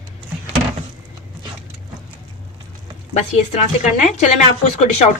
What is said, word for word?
बस ये इस तरह से करना है। चले मैं आपको इसको डिश आउट